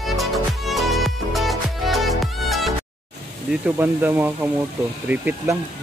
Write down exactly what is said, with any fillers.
Dito banda mga kamoto, three feet lang.